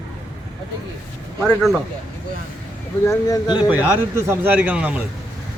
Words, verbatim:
മാറിയിട്ടുണ്ടോ? അപ്പോൾ ഞാൻ ആരെടുത്ത് സംസാരിക്കണം നമ്മൾ?